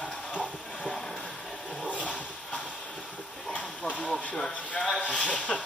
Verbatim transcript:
What do you want to